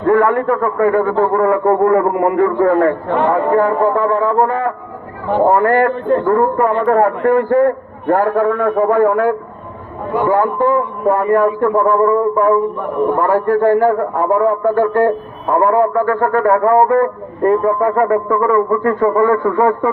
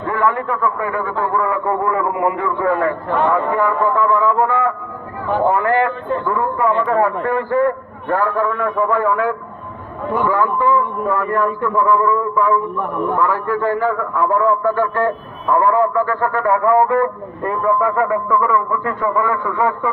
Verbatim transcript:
লালিত সত্তা এটাকে তবুরলা কবুল এবং মঞ্জুর করে নেয়। আজকে আর কথা বাড়াবো না, অনেক দূরত্ব আমাদের হাঁটতে হয়েছে, যার কারণে সবাই অনেক ক্লান্ত। তো আমি আজকে কথা বাড়াইতে চাই না, আবারও আপনাদেরকে আবারও আপনাদের সাথে দেখা হবে এই প্রত্যাশা ব্যক্ত করে উপস্থিত সকলের সুস্বাস্থ্য